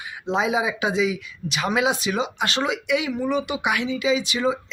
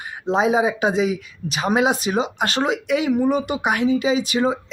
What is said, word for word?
লাইলার একটা যেই ঝামেলা ছিল, আসলে এই মূলত কাহিনীটাই ছিল